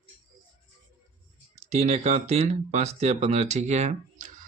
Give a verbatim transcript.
तीन एका तीन, पाँच तिया पंद्रह, ठीक है।